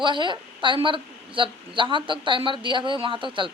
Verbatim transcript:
हुआ है। टाइमर जब जहाँ तक टाइमर दिया हुआ है वहाँ तक चलता